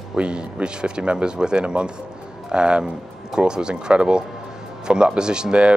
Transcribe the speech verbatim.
We reached fifty members within a month. Um, growth was incredible. From that position there,